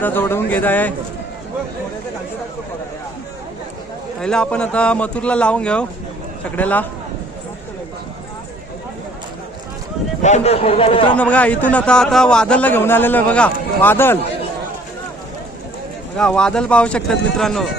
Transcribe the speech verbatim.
तोडवून घेत आहे. पहिला आपण आता मथुरला लावून घेऊ सगळ्याला. मित्रांनो बघा इथून आता आता वादलला घेऊन आलेलं आहे बघा. वादल बघा वादल पाहू शकतात मित्रांनो.